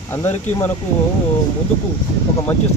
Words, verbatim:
అందరికీ మనకు ముందుకు ఒక మంచి